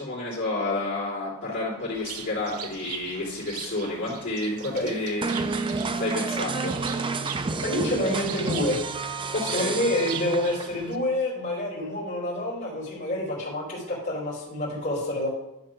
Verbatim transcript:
Insomma, che ne so, a parlare un po' di questi caratteri, di queste persone, quanti, quanti stai pensando? Io ne metto due. Secondo me devono essere due, magari un uomo e una donna, così magari facciamo anche scattare una, una piccola storia